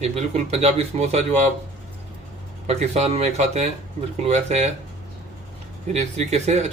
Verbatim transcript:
ये बिल्कुल पंजाबी समोसा जो आप पाकिस्तान में खाते हैं बिल्कुल वैसे है। फिर इस तरीके से